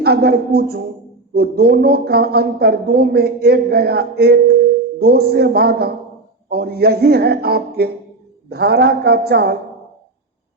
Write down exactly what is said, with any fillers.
अगर पूछूं तो दोनों का अंतर दो में एक गया, एक दो से भागा, और यही है आपके धारा का चाल।